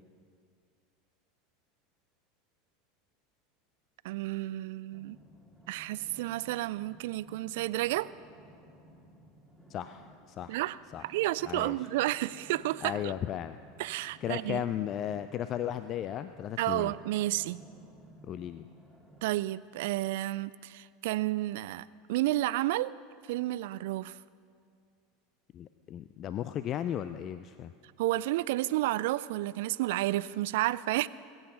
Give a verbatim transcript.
أم، احس مثلا ممكن يكون سيد رجب. صح صح صح، صح، ايوه شكله قلبه عايش. دلوقتي. ايوه فعلا. كده طيب. كام؟ آه كده فرق واحد ليا، ها، تلاتة اه اتنين. ماشي. قولي لي. طيب أم، كان مين اللي عمل فيلم العراف؟ ده مخرج يعني ولا ايه؟ مش فاهم. هو الفيلم كان اسمه العراف ولا كان اسمه العارف؟ مش عارفة.